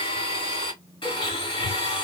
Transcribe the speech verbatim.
(no speech)